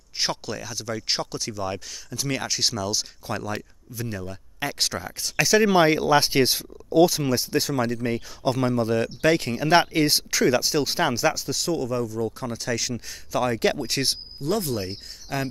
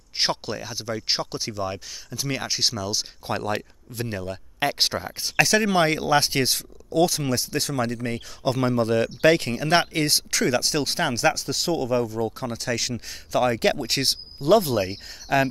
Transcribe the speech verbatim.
chocolate. It has a very chocolatey vibe, and to me it actually smells quite like vanilla extract. I said in my last year's autumn list that this reminded me of my mother baking, and that is true, that still stands. That's the sort of overall connotation that I get, which is lovely. Um,